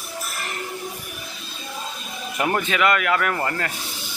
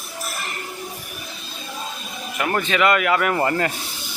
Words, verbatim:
全部贴到压边纹呢。